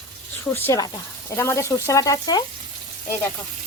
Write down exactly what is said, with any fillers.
সর্ষে বাটা, এটার মধ্যে সর্ষে বাটা আছে, এই দেখো